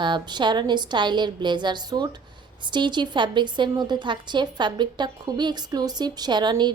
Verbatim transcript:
Sharon স্টাইলের blazer sweet স্টিচি ফ্যাব্রিক্সের মধ্যে থাকছে। ফ্যাব্রিকটা খুবই এক্সক্লুসিভ, শেরওয়ানির